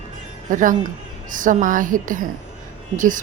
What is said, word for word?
रंग समाहित हैं जिस